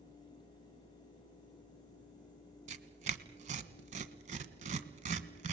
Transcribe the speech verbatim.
(no speech)